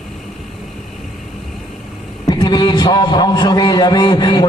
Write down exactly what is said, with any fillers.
পৃথিবীর সব ধ্বংস হয়ে যাবে।